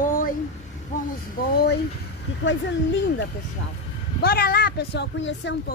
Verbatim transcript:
Boi, com os boi. Que coisa linda, pessoal. Bora lá, pessoal, conhecer um pouco.